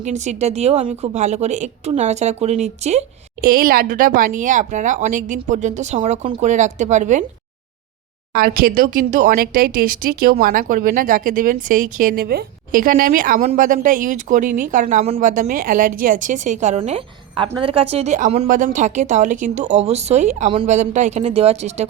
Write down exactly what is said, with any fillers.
Pumpkin সিডটা দিয়েও আমি খুব ভালো করে একটু নাড়াচাড়া করে নিচ্ছি। এই লাড্ডুটা বানিয়ে আপনারা অনেক দিন পর্যন্ত সংরক্ষণ করে রাখতে পারবেন আর খেতেও কিন্তু অনেকটাই টেস্টি। কেউ মানা করবে না, যাকে দেবেন সেই খেয়ে নেবে। এখানে আমি আমন্ড বাদামটা ইউজ করিনি, কারণ আমন্ড বাদামে অ্যালার্জি আছে, সেই কারণে। আপনাদের কাছে যদি আমন্ড বাদাম থাকে তাহলে কিন্তু অবশ্যই আমন্ড বাদামটা এখানে দেওয়ার চেষ্টা